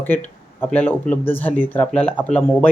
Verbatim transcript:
socket आपल्याला उपलब्ध झाली तर आपल्याला आपला मोबाईल